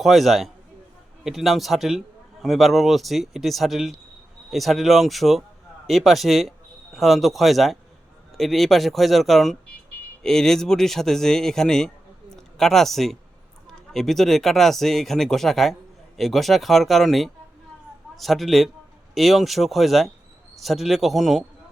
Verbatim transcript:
ক্ষয় যায়। এটির নাম শাটিল। আমি বারবার বলছি এটি শাটিল। এই শাটিলের অংশ এই পাশে সাধারণত ক্ষয় যায়। এটি এই পাশে ক্ষয় যাওয়ার কারণ এই রেস বডির সাথে যে এখানে কাটা আছে, এই ভিতরে কাটা আছে, এখানে ঘষা খায়। এই ঘষা খাওয়ার কারণে শাটিলের এই অংশ ক্ষয় যায়। শাটিলে কখনো